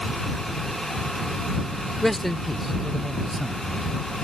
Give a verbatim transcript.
Rest in peace for the moment, son.